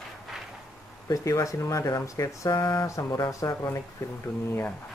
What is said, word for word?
Peristiwa sinema dalam sketsa Samurasa kronik film dunia.